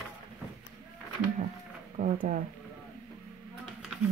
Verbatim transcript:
นี่ค่ะก็จะ